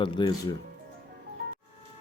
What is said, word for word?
yazıyor.